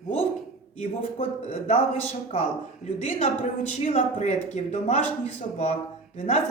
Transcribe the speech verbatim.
Вовк і вовкодавий шакал. Людина приучила предків, домашніх собак, дванадцять